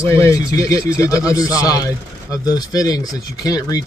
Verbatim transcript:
way to get to the other side of those fittings that you can't reach